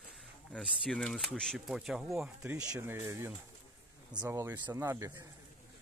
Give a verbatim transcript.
стіни несущі потягло, тріщини, він завалився набік.